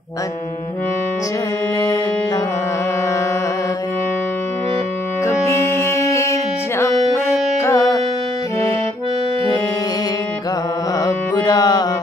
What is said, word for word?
अंचल लाए कबीर जम का ठेगा बुरा